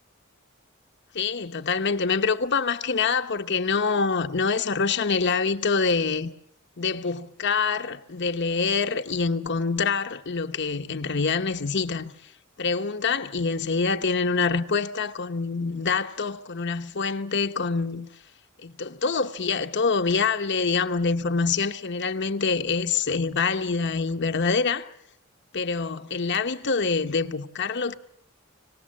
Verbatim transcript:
Sí, totalmente. Me preocupa más que nada porque no, no desarrollan el hábito de, de buscar, de leer y encontrar lo que en realidad necesitan. Preguntan y enseguida tienen una respuesta con datos, con una fuente, con eh, to- todo, fia- todo viable, digamos, la información generalmente es eh, válida y verdadera, pero el hábito de, de buscarlo